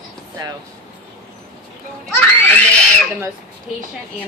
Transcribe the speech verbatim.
So, and they are the most patient animals.